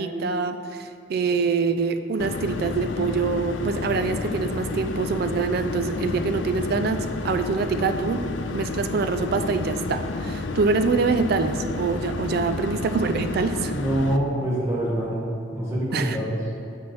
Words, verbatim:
eh, unas tiritas de pollo, pues habrá días que tienes más tiempos o más ganas, entonces el día que no tienes ganas, abres una latica de atún, mezclas con arroz o pasta y ya está. ¿Tú no eres muy de vegetales o ya, o ya aprendiste a comer vegetales? No, pues la verdad no, no sé ni contarlos.